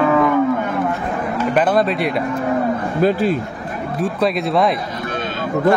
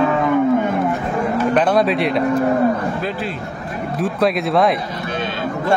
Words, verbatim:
বেটা না বেটি? এটা বেটি। দুধ কয় কেজি ভাই?